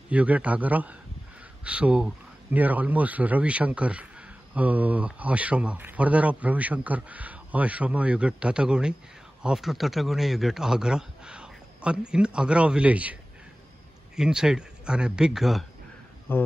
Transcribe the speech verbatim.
you get Agra. So near almost Ravi Shankar uh, Ashrama. Further up Ravi Shankar Ashrama, you get Tatagoni. After Tatagoni, you get Agra. And in Agra village, inside, and a big uh,